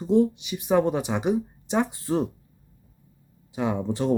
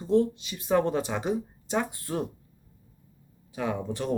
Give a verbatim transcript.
크고 십사보다 작은 짝수. 자, 뭐 저거